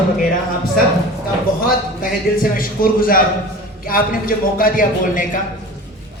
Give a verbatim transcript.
वगैरह आप सब का बहुत तहे दिल से मैं शुक्रगुजार हूँ कि आपने मुझे मौका दिया बोलने का।